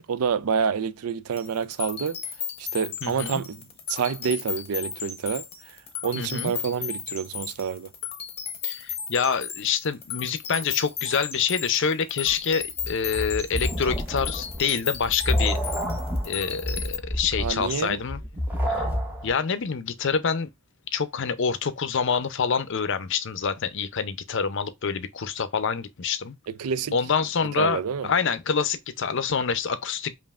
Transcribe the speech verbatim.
O da bayağı elektro gitara merak saldı. İşte Hı ama hı. tam sahip değil tabii bir elektro gitara. Onun Hı için hı. para falan biriktiriyordu son sıralarda. Ya işte müzik bence çok güzel bir şey de şöyle keşke e, elektro gitar değil de başka bir e, şey Ha niye? çalsaydım. Ya ne bileyim gitarı ben çok hani ortaokul zamanı falan öğrenmiştim zaten ilk hani gitarımı alıp böyle bir kursa falan gitmiştim. E, klasik Ondan gitarla sonra değil mi? aynen klasik gitarla sonra işte akustik